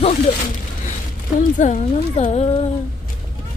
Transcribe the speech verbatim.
Không được. Con sợ, con sợ.